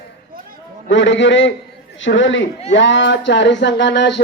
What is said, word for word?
गोडेगिरी शिरोली या चारही संघांना